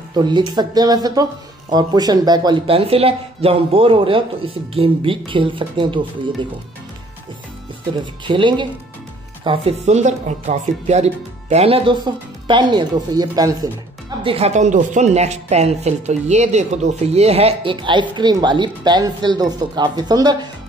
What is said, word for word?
तो लिख सकते हैं वैसे तो। और पुश एंड बैक वाली पेंसिल है, जब हम बोर हो रहे हो तो इस गेम भी खेल सकते हैं दोस्तों। ये देखो इस, इस तरह से खेलेंगे। काफ़ी सुंदर और काफ़ी प्यारी पेन है दोस्तों। पेन नहीं है दोस्तों, ये पेंसिल है। अब दिखाता हूँ दोस्तों नेक्स्ट पेंसिल। तो ये देखो दोस्तों, ये है एक आइसक्रीम वाली पेंसिल दोस्तों, काफ़ी सुंदर